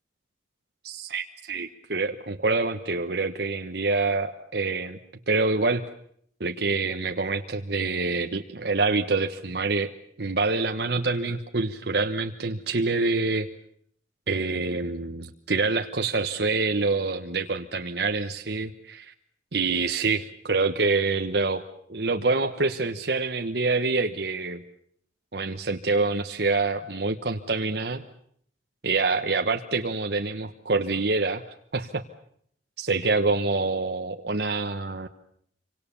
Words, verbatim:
Sí, sí, creo- concuerdo contigo. Creo que hoy en día, eh, pero igual lo que me comentas del el hábito de fumar eh, va de la mano también culturalmente en Chile de eh, tirar las cosas al suelo, de contaminar en sí. Y sí, creo que lo, lo podemos presenciar en el día a día, que bueno, Santiago es una ciudad muy contaminada y, a- y aparte como tenemos cordillera, se queda como una